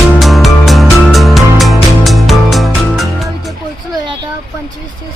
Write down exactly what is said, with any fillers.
पंचवीस तीस